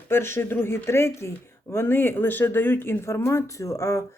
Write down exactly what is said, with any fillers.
перший, другий, третій, вони лише дають інформацію, а